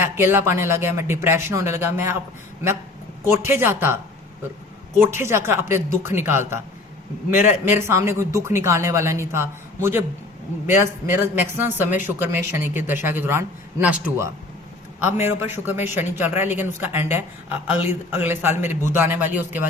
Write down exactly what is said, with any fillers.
अकेला पाने लगा, मैं डिप्रेशन होने लगा। मैं मैं कोठे जाता, कोठे जाकर अपने दुख निकालता। मेरा मेरे सामने कोई दुख निकालने वाला नहीं था। मुझे मेरा मेरा मैक्सिमम समय शुक्र में शनि की दशा के दौरान नष्ट हुआ। अब मेरे ऊपर शुक्र में शनि चल रहा है, लेकिन उसका एंड है। अगली अगले साल मेरी बुध आने वाली है, उसके बाद